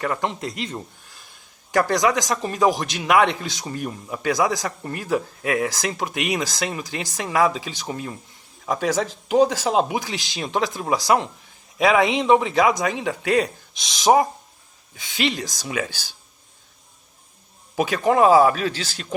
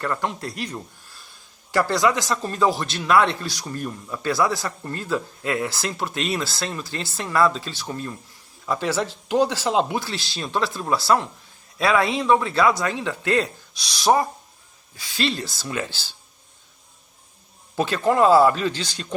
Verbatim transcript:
que era tão terrível, que apesar dessa comida ordinária que eles comiam, apesar dessa comida é, sem proteínas, sem nutrientes, sem nada que eles comiam, apesar de toda essa labuta que eles tinham, toda essa tribulação, eram ainda obrigados ainda a ter só filhas mulheres. Porque quando a Bíblia diz que